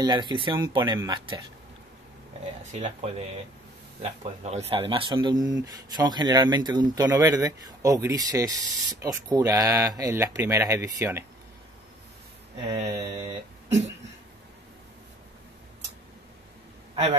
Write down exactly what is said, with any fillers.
En la descripción ponen máster. Eh, así las puedes las puedes localizar. Además son de un son generalmente de un tono verde o grises oscuras en las primeras ediciones. Eh...